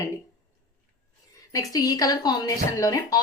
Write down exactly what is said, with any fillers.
next ఈ colour combination లోనే